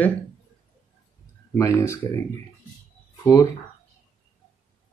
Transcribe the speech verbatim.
minus करेंगे four